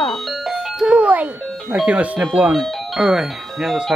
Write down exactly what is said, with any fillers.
Мой. Какие у нас сегодня планы? Ой, я